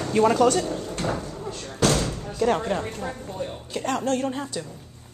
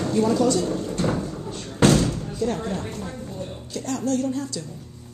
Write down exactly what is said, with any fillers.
You want to close it? Get out, get out. Get out. No, you don't have to.